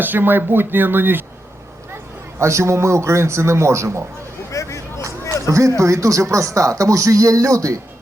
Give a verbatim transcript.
наше майбутнє, ну нічого. А чому ми, українці, не можемо? Відповідь дуже проста, тому що є люди,